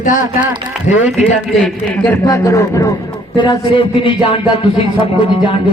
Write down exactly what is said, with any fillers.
rate जानते किरपा करो तेरा सेवक नहीं जानता तुसी सब कुछ जानते